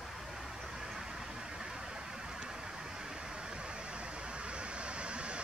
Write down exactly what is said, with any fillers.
(no speech)